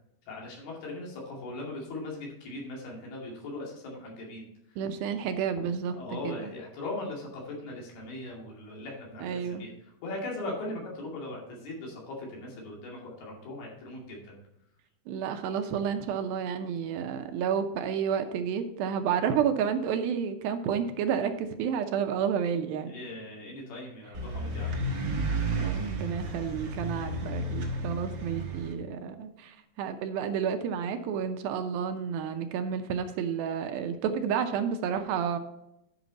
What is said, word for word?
علشان محترمين الثقافة، ولما بيدخلوا مسجد كبير مثلا هنا بيدخلوا أساسا محجبين. لابسين الحجاب بالظبط اه كده. احتراما لثقافتنا الإسلامية واللي احنا بنعتز ايوه. بيها، وهكذا بقى كل مكان تروحوا لو اعتزيت بثقافة الناس اللي قدامك واحترمتهم هيحترموك جدا. لا خلاص والله ان شاء الله يعني آه، لو في اي وقت جيت هبعرفك، وكمان تقولي كام بوينت كده اركز فيها عشان ابقى واخده بالي يعني. اني تايم يا ضحى، انت عارفة. ربنا يخليك، انا عارفه اكيد. خلاص ماشي. آه، هقفل بقى دلوقتي معاك، وان شاء الله ن- نكمل في نفس التوبيك ده، عشان بصراحه